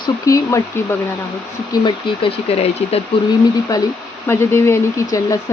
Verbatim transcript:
सुकी मटकी बघणार आहोत. सुकी मटकी कशी करायची. तत्पूर्वी मी दीपाली माझ्या देवयानी किचनला